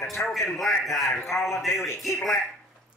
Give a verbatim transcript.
The token black guy on Call of Duty. Keep let.